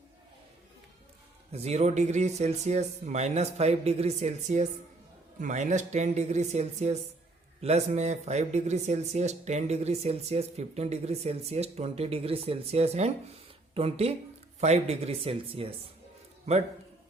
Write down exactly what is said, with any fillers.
zero degree Celsius, minus five degree Celsius, minus ten degree Celsius, plus में five degree Celsius, ten degree Celsius, fifteen degree Celsius, twenty degree Celsius and twenty-five degree Celsius. But